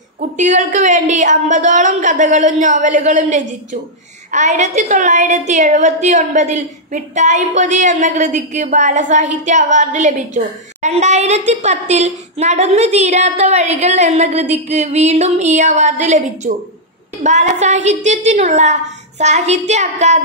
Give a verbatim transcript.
കുട്ടികൾക്ക് വേണ്ടി അമ്പതോളം കഥകളും നോവലുകളും രചിച്ചു. ആയിരത്തി തൊള്ളായിരത്തി എഴുപത്തി ഒൻപതിൽ മിഠായിപ്പൊതി എന്ന കൃതിക്ക് ബാലസാഹിത്യ അവാർഡ് ലഭിച്ചു. രണ്ടായിരത്തി പത്തിൽ നടന്നു തീരാത്ത വഴികൾ എന്ന കൃതിക്ക് വീണ്ടും ഈ അവാർഡ് ലഭിച്ചു. ബാലസാഹിത്യത്തിനുള്ള സാഹിത്യ അക്കാദമി